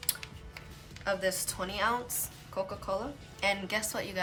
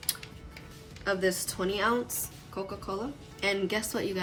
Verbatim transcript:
of this twenty ounce Coca-Cola. And guess what, you guys?